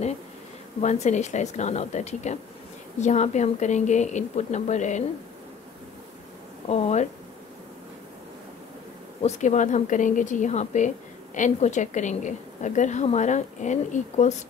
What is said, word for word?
One से initialise कराना होता है, ठीक है। यहाँ पे हम करेंगे इनपुट नंबर एन और उसके बाद हम करेंगे जी यहाँ पे एन को चेक करेंगे। अगर हमारा एन इक्वल्स